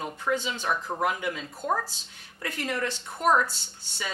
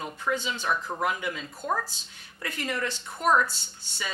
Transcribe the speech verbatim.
prisms are corundum and quartz, but if you notice, quartz says